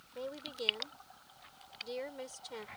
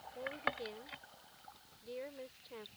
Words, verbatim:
May we begin? Dear Miss Champ,